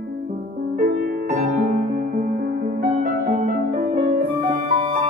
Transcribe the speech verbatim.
(no speech)